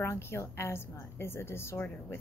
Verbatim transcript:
Bronchial asthma is a disorder with